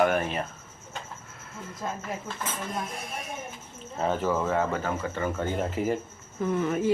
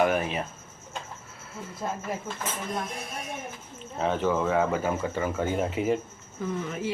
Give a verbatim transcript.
અહીંયા હા જો હવે આ બદામ કતરણ કરી રાખી છે.